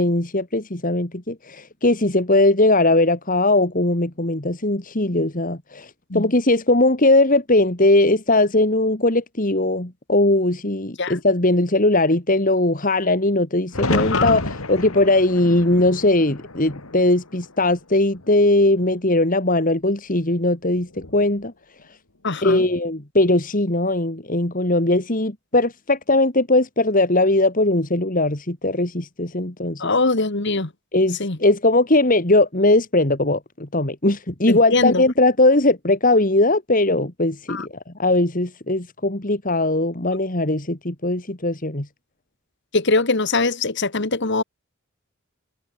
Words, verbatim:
diferencia precisamente que, que sí se puede llegar a ver acá o como me comentas en Chile, o sea, como que sí es común que de repente estás en un colectivo o bus y ¿Ya? estás viendo el celular y te lo jalan y no te diste cuenta, o que por ahí, no sé, eh, te despistaste y te metieron la mano al bolsillo y no te diste cuenta. Ajá. Eh, pero sí, ¿no? En, en Colombia sí perfectamente puedes perder la vida por un celular si te resistes, entonces Oh, Dios mío. es, Sí, es como que me, yo me desprendo, como tome. Igual entiendo. también trato de ser precavida, pero pues sí, a, a veces es complicado manejar ese tipo de situaciones. Que creo que no sabes exactamente cómo